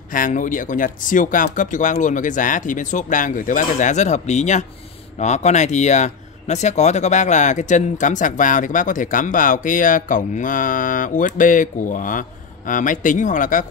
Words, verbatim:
Hàng nội địa của Nhật siêu cao cấp cho các bác luôn. Và cái giá thì bên shop đang gửi tới bác cái giá rất hợp lý nhá. Đó, con này thì nó sẽ có cho các bác là cái chân cắm sạc vào, thì các bác có thể cắm vào cái cổng u ét bê của à, máy tính hoặc là các